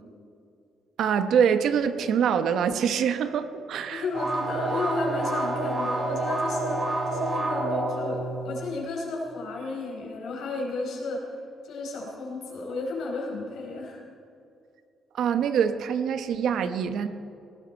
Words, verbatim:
啊，对，这个挺老的了，其实。我觉得我我也蛮想看的，我觉得就是就是那个女主，我记得一个是华人演员，然后还有一个是就是小疯子，我觉得他们俩就很配啊。啊，那个他应该是亚裔，他